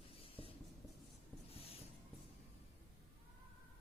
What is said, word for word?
(no speech)